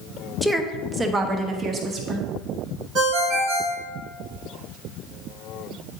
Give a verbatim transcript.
Cheer, said Robert in a fierce whisper.